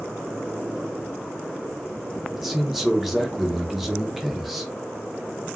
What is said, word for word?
It seemed so exactly like his own case.